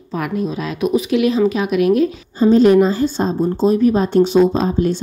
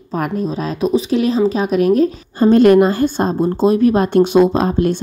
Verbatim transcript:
पार नहीं हो रहा है। तो उसके लिए हम क्या करेंगे, हमें लेना है साबुन, कोई भी बाथिंग सोप आप ले सकते